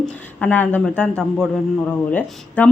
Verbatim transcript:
ஆனால் அந்த மாதிரி தான் தம் போடுவேன்னு ஒரு ஊர் தம்